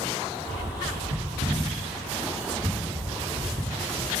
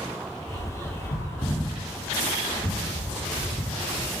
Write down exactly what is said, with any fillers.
(no speech)